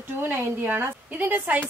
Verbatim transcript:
two ninety ആണ്. ഇതിന്റെ size